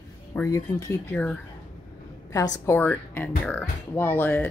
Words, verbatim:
where you can keep your passport and your wallet